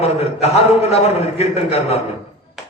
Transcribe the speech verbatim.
दहा लोक लावा म्हणजे कीर्तन करणार नाही.